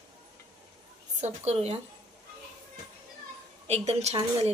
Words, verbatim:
सर्व करूया. एकदम छान झाले.